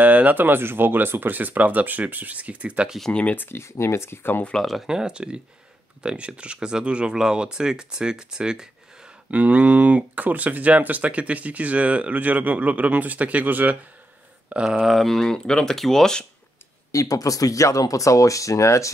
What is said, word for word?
E, natomiast już w ogóle super się sprawdza przy, przy wszystkich tych takich niemieckich, niemieckich kamuflażach, nie? Czyli tutaj mi się troszkę za dużo wlało, cyk, cyk, cyk. Mm, kurczę, widziałem też takie techniki, że ludzie robią, robią coś takiego, że um, biorą taki wash i po prostu jadą po całości, nie?